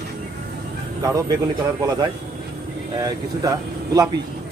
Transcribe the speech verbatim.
গাঢ় বেগুনি কালার বলা যায়, কিছুটা গোলাপি